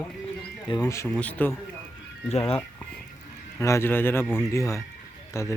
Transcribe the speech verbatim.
এবং সমস্ত যারা রাজরাজারা বন্দী হয় তাদের